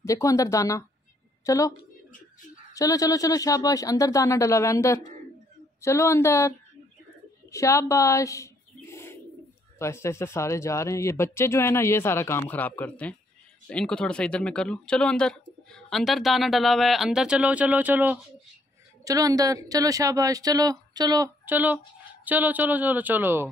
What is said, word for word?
देखो अंदर दाना, चलो चलो चलो चलो, शाबाश, अंदर दाना डला हुआ है, अंदर चलो अंदर, शाबाश। तो ऐसे ऐसे सारे जा रहे हैं। ये बच्चे जो है ना ये सारा काम ख़राब करते हैं, तो इनको थोड़ा सा इधर में कर लूँ। चलो अंदर, अंदर दाना डला हुआ है, अंदर चलो चलो चलो चलो अंदर, चलो शाबाश, चलो चलो चलो चलो चलो चलो चलो।